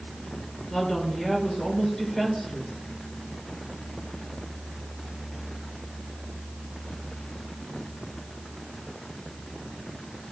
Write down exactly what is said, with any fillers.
Laudonnière was almost defenseless.